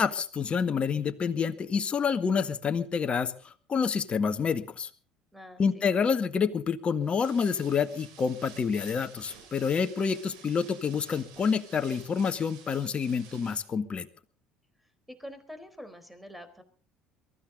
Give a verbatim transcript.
apps funcionan de manera independiente y solo algunas están integradas con los sistemas médicos. Ah, sí. Integrarlas requiere cumplir con normas de seguridad y compatibilidad de datos, pero ya hay proyectos piloto que buscan conectar la información para un seguimiento más completo. Y conectar la información de la app